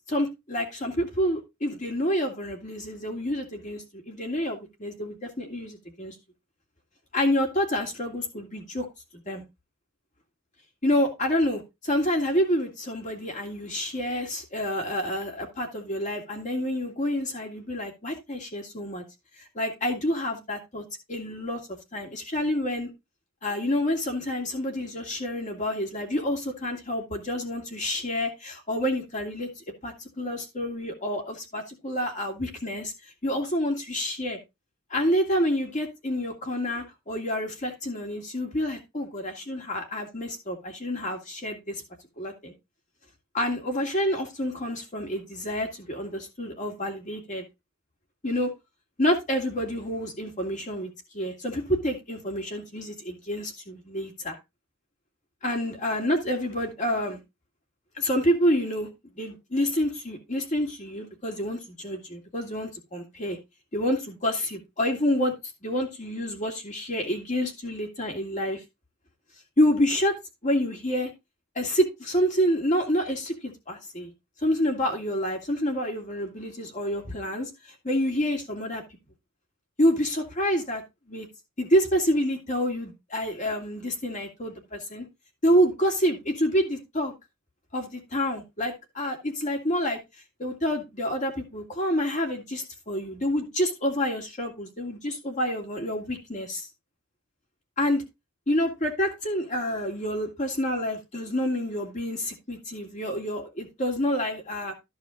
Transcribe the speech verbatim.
Some like some people, if they know your vulnerabilities, they will use it against you. If they know your weakness, they will definitely use it against you. And your thoughts and struggles could be jokes to them. You know, I don't know. Sometimes have you been with somebody and you share uh, a, a, a part of your life, and then when you go inside, you be like, "Why did I share so much?" Like I do have that thought a lot of time, especially when, uh, you know, when sometimes somebody is just sharing about his life, you also can't help but just want to share, or when you can relate to a particular story or a particular uh, weakness, you also want to share. And later, when you get in your corner or you are reflecting on it, you'll be like, oh God, I shouldn't have, I've messed up. I shouldn't have shared this particular thing. And oversharing often comes from a desire to be understood or validated. You know, not everybody holds information with care. Some people take information to use it against you later. And uh, not everybody, um, some people, you know, they listen to listen to you because they want to judge you, because they want to compare, they want to gossip, or even what they want to use what you share against you later in life. You will be shocked when you hear a sec- something, not not a secret per se, something about your life, something about your vulnerabilities or your plans. When you hear it from other people, you'll be surprised that, wait, did this person really tell you I um this thing I told the person? They will gossip. It will be the talk of the town. Like uh it's like more like they will tell the other people, come, I have a gist for you. They will just over your struggles, they will just over your your weakness. And you know, protecting uh your personal life does not mean you're being secretive. You're you're it does not like uh